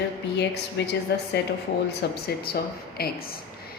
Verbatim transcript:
P x, which is the set of all subsets of X.